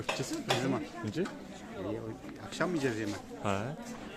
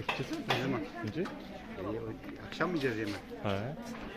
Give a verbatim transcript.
Açıkçası ne zaman? Önce? Ee, akşam yiyeceğiz yemek. Ha.